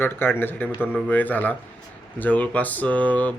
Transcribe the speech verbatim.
Shot काढण्यासाठी मित्रांनो वेळ झाला. जवळपास